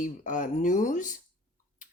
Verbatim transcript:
uh, news